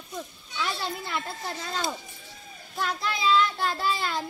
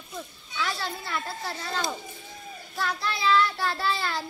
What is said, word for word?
आज आम्ही नाटक करणार आहोत. काका या, दादा या,